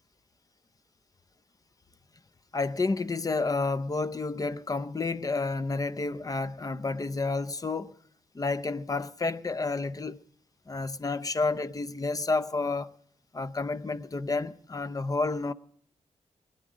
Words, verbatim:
I think it is a uh, both you get complete uh, narrative, at, uh, but is also like a perfect uh, little uh, snapshot. It is less of a, a commitment to them and the whole no.